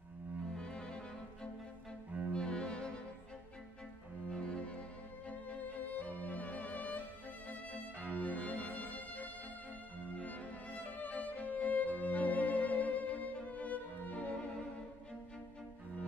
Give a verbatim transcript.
(no speech)